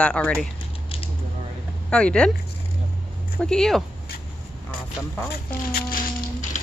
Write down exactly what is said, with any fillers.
that already. already. Oh, you did? Yep. Look at you. Awesome, awesome.